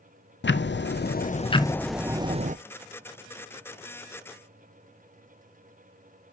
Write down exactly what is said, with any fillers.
(no speech)